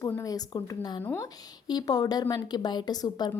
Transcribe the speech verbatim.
Spoon వేసుకుంటున్నాను. ఈ powder మనకి బయట సూపర్